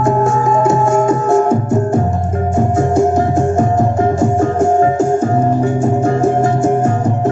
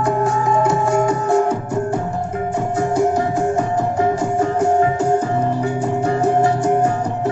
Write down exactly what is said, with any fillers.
(no speech)